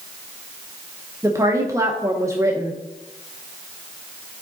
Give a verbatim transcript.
The party platform was written.